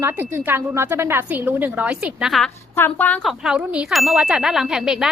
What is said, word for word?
น็อตถึงกึ่งกลางรูน็อตจะเป็นแบบสี่รูหนึ่งร้อยสิบนะคะความกว้างของเพลารุ่นนี้ค่ะเมื่อวัดจากด้านหลังแผงเบรกได้